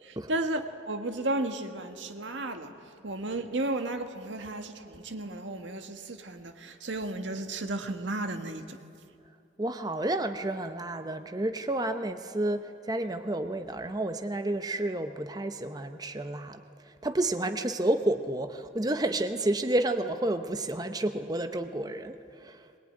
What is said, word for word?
但是我不知道你喜欢吃辣的。我们因为我那个朋友他是重庆的嘛，然后我们又是四川的，所以我们就是吃的很辣的那一种。我好想吃很辣的，只是吃完每次家里面会有味道。然后我现在这个室友不太喜欢吃辣的，他不喜欢吃所有火锅，我觉得很神奇，世界上怎么会有不喜欢吃火锅的中国人？